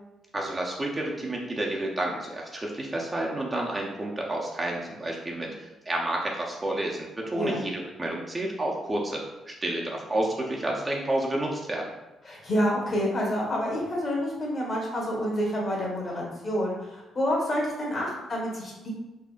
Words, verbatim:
Also lass ruhige Teammitglieder ihre Gedanken zuerst schriftlich festhalten und dann einen Punkt daraus teilen, zum Beispiel mit „Er mag etwas vorlesen“. Betone, Ja. jede Rückmeldung zählt, auch kurze. Stille darf ausdrücklich als Denkpause genutzt werden. Ja, okay. Also, aber ich persönlich bin mir manchmal so unsicher bei der Moderation. Worauf sollte ich denn achten, damit sich